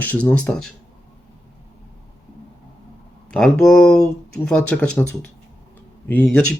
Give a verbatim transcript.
mężczyzną stać. Albo ufa czekać na cud. I ja ci